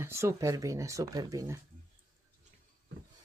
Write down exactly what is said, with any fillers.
Super bine, super bine.